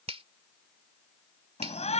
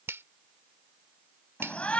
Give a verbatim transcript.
(no speech)